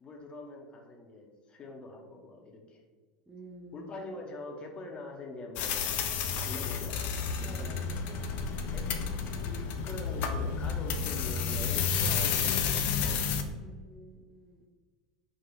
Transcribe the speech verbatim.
물 들어오면 가서 이제 수영도 하고 뭐 이렇게. 물 음, 빠지면 저 갯벌에 나가서 이제 뭐 그런 그 가족